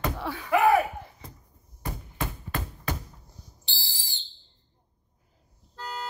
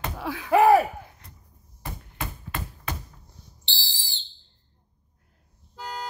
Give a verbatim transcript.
Hey!